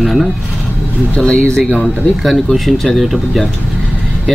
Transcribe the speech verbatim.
చాలా ఈజీగా ఉంటుంది, కానీ క్వశ్చన్ చదివేటప్పుడు జాగ్రత్త.